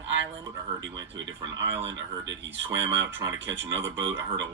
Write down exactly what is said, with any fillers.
island. I heard he went to a different island. I heard that he swam out trying to catch another boat. I heard a